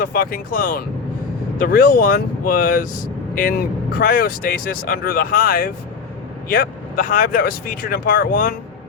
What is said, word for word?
a fucking clone. The real one was in cryostasis under the hive. Yep, the hive that was featured in part one